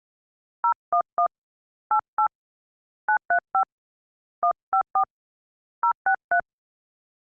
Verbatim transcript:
(no speech)